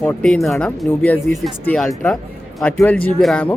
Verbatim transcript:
Forty എന്ന് കാണാം. Nubia C sixty ultra twelve G B റാമും